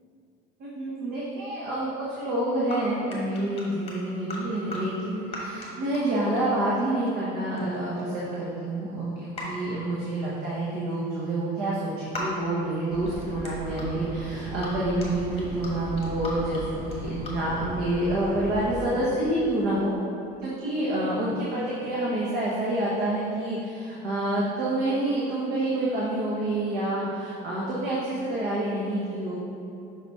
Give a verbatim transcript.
हुँ, हुँ। देखिए अ, कुछ लोग हैं मेरी ज़िंदगी में भी, लेकिन मैं ज़्यादा बात ही नहीं करना अ, पसंद करती हूँ, अ, क्योंकि मुझे लगता है कि लोग जो है वो क्या सोचेंगे, वो मेरे दोस्त क्यों ना हो या मेरे अ, करीबी मित्र क्यों ना हो, जैसे कि ना मेरे अ, परिवार के सदस्य ही क्यों ना हो, क्योंकि अ, उनकी प्रतिक्रिया हमेशा ऐसा ही आता है कि अ, तुम्हें ही तुम में ही कोई कमी हो गई, या अ, तुमने अच्छे से तैयारी नहीं की हो।